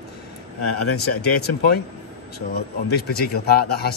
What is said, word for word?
Uh, I then set a datum point. So on this particular part, that has